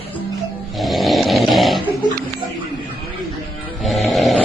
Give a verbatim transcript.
(no speech)